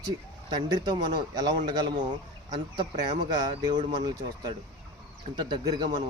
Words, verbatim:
తండ్రితో మనం ఎలా ఉండగలమో అంత ప్రేమగా దేవుడు మనల్ని చూస్తాడు, అంత దగ్గరగా మనం